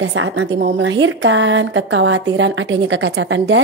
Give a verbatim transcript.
pada saat nanti mau melahirkan, kekhawatiran adanya kekacatan darah,